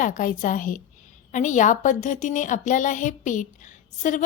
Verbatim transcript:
टाकायचं आहे आणि या पद्धतीने आपल्याला हे पीठ सर्व